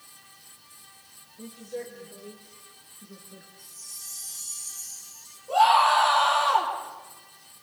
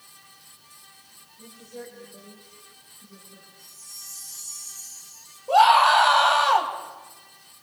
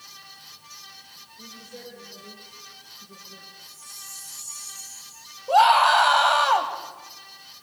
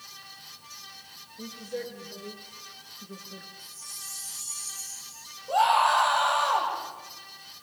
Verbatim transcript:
This is everybody. This is